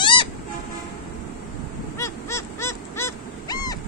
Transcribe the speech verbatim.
(no speech)